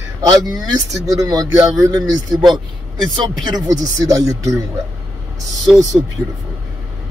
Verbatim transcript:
I've missed you, good monkey. I've really missed you. But it's so beautiful to see that you're doing well. So, so beautiful.